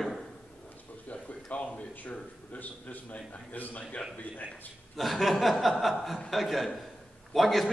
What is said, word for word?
Supposed to quit calling me at church, but this this name this name got to be answered. Okay. Well, I guess.